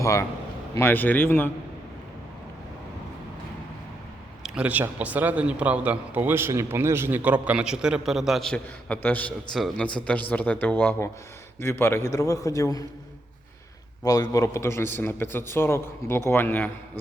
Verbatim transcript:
Нога майже рівна. Рычаг посередині, правда, повишені, понижені, коробка на чотири передачі, а теж, це, на це теж звертайте увагу. Дві пари гідровиходів, вал відбору потужності на п'ятсот сорок, блокування